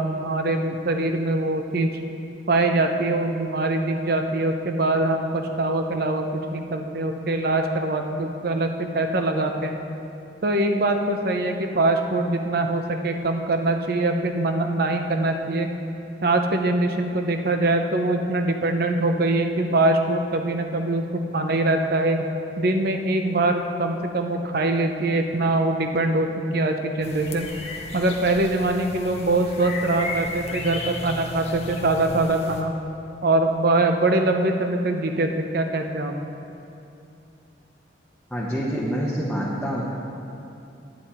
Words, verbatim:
हमारे शरीर में वो चीज़ पाई जाती है, वो बीमारी दिख जाती है, उसके बाद हम पछतावा के अलावा कुछ नहीं करते, उसके इलाज करवाते हैं, उसका अलग से पैसा लगाते हैं। तो एक बात तो सही है कि फास्ट फूड जितना हो सके कम करना चाहिए या फिर मना ना ही करना चाहिए। आज के जनरेशन को देखा जाए तो वो इतना डिपेंडेंट हो गई है कि फास्ट फूड कभी ना कभी उसको खाना ही रहता है। दिन में एक बार कम से कम वो खा ही लेती है, इतना वो डिपेंड हो चुकी है आज की जनरेशन। मगर पहले ज़माने के लोग बहुत स्वस्थ रहा करते थे, घर का खाना खाते थे, सादा सादा खाना, और ब- बड़े लंबे समय तक जीते थे। क्या कहते हैं आप? हाँ जी जी, मैं इसे मानता हूँ।